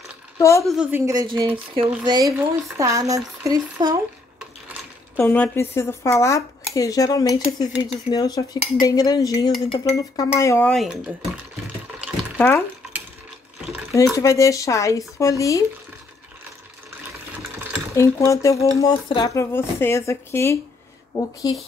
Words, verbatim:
Todos os ingredientes que eu usei vão estar na descrição. Então, não é preciso falar, porque geralmente esses vídeos meus já ficam bem grandinhos, então pra não ficar maior ainda, tá? A gente vai deixar isso ali, enquanto eu vou mostrar pra vocês aqui o que